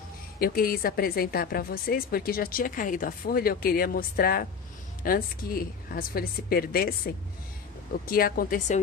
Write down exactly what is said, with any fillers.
Eu quis apresentar para vocês, porque já tinha caído a folha, eu queria mostrar, antes que as folhas se perdessem, o que aconteceu